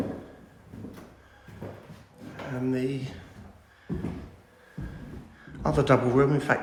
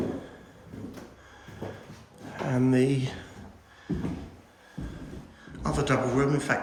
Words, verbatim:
And the other double room, in fact,